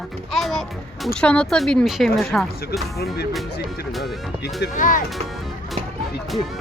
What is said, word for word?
Evet. Uçan ata binmiş Emirhan. Sıkı tutun, birbirinizi iktirin hadi. İktir. Evet. İktir.